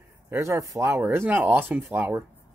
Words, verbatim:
There's our flower. Isn't that awesome flower?